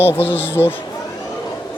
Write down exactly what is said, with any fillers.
Hafızası zor.